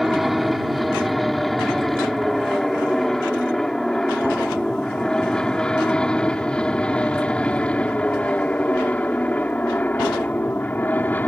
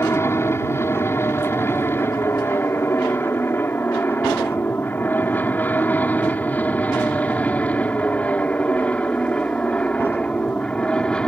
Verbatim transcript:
(no speech)